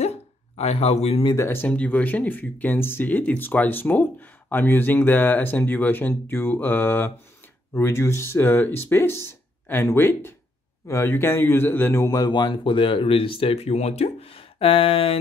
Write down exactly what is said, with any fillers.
I have with me the S M D version. If you can see it, it's quite small. I'm using the S M D version to uh, reduce uh, space and weight. Uh, you can use the normal one for the resistor if you want to. And